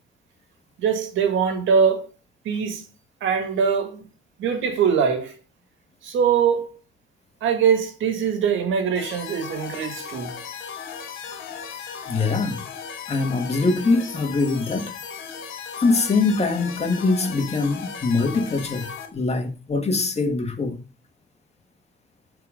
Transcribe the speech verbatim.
Just they want a peace and a beautiful life. So I guess this is the immigration is increased too. Yeah, I am absolutely agree with that. At the same time, countries become multicultural, like what you said before.